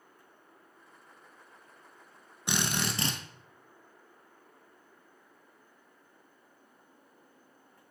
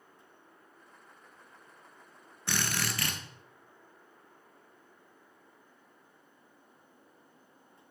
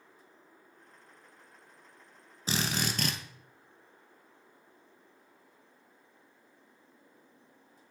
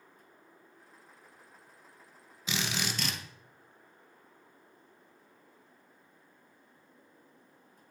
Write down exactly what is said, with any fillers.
(no speech)